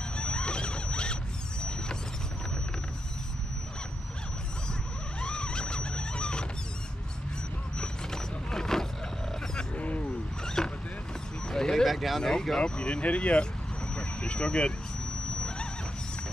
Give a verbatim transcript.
Hit it back down. There nope, you go. Nope, you didn't hit it yet. You're still good.